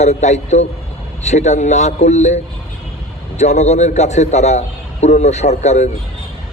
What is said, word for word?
দায়িত্ব, সেটা না করলে জনগণের কাছে তারা পুরনো সরকারের